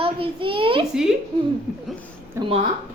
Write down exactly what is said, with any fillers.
Sissy? Sissy? Mama?